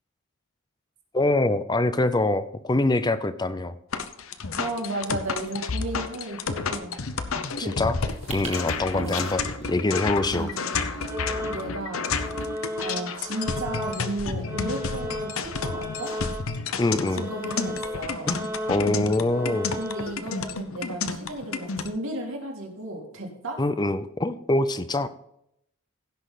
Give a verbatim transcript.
어, 아니, 그래서 고민 얘기할 거 있다며. 어, 맞아. 나 요즘 고민이 하나 있어서. 진짜? 응, 응, 어떤 건데 한번 얘기를 해보시오. 그 내가 어, 진짜 너무 오랫동안 쫓아왔던 응, 응. 직업이 하나 있어. 오, 근데 이거는 좀 내가 최근에 좀 준비를 해가지고 됐다? 응, 응. 어? 오, 진짜?